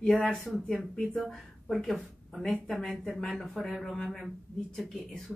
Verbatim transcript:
y a darse un tiempito, porque honestamente, hermano, fuera de broma, me han dicho que es un